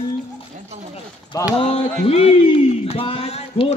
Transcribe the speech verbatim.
Ba. Ba.